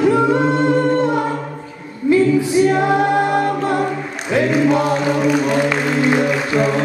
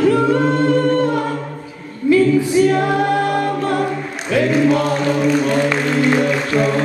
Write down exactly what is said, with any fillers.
面子啊，你話到我